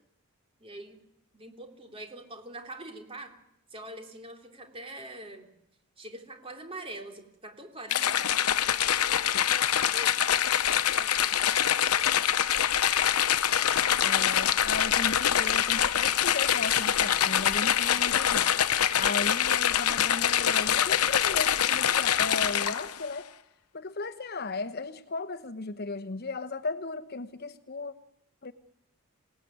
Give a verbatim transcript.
E aí limpou tudo. Aí quando, quando acaba de limpar, você olha assim, ela fica até... Chega a ficar quase amarela, assim, fica tão clarinha. Porque eu falei assim, ah, a gente compra essas bijuterias hoje em dia, elas até duram, porque não fica escuro.